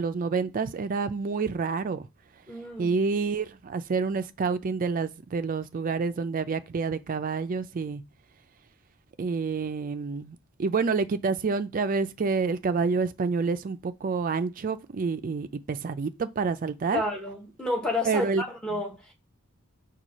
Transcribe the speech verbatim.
los noventas era muy raro Mm, ir a hacer un scouting de las, de los lugares donde había cría de caballos y, y, y bueno, la equitación, ya ves que el caballo español es un poco ancho y, y- y pesadito para saltar, claro, no, para pero el, saltar no.